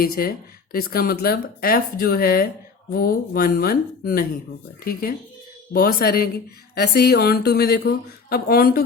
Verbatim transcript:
है, तो इसका मतलब एफ जो है वो वन वन नहीं होगा। ठीक है, बहुत सारे ऐसे ही ऑन टू में देखो। अब ऑन टू